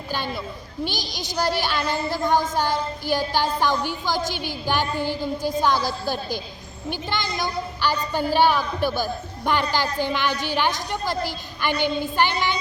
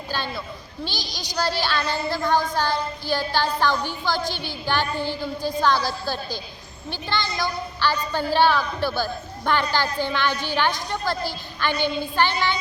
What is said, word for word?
मित्रांनो, मी ईश्वरी आनंद भावसार इयत्ता सहावी फ ची विद्यार्थिनी तुमचे स्वागत करते. मित्रांनो, आज पंधरा ऑक्टोबर भारताचे माजी राष्ट्रपती आणि मिसाईल मॅन